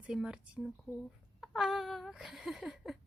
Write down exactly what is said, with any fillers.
Marcinków. Ach!